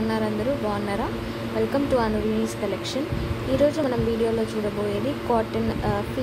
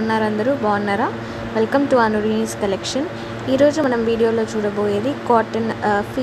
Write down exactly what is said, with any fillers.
అందరూ బాగున్నారా? Welcome to అనురీస్ collection. ఈ రోజు మనం వీడియోలో చూడబోయేది కాటన్